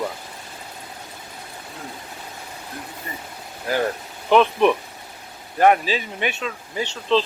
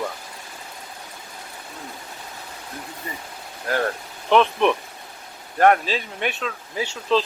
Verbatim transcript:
Evet. Tost bu. Yani Necmi meşhur meşhur tost